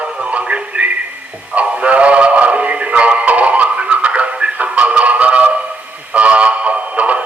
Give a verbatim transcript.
मंगेशजी, आपल्या आणि समोर बसलेल्या सगळ्या स्टेशन बांधवांना नमस्कार.